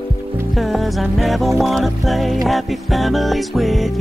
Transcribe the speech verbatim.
Cause I never wanna play happy families with you.